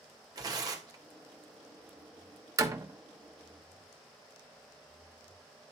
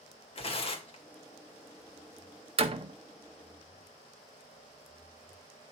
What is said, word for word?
(no speech)